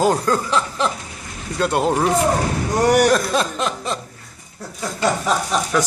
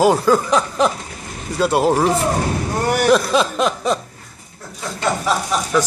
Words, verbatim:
Whole He's got the whole roof.